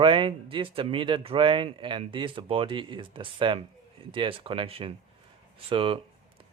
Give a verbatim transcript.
drain, this the middle drain, and this the body is the same. There's connection. So